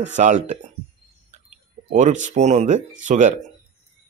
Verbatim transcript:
salt, ஒரு spoon வந்து sugar,